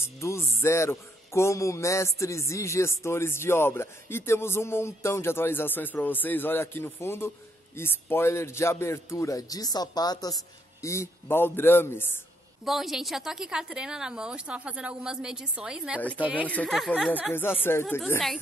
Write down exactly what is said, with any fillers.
do zero como mestres e gestores de obra. E temos um montão de atualizações para vocês. Olha aqui no fundo, spoiler de abertura de sapatas e baldrames. Bom, gente, já tô aqui com a trena na mão, estou fazendo algumas medições, né? Porque... tá vendo se eu tô fazendo as coisas certas aqui. Tudo certo.